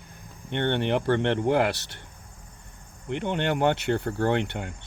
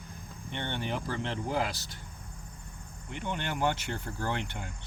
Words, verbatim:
here in the upper Midwest, we don't have much here for growing time.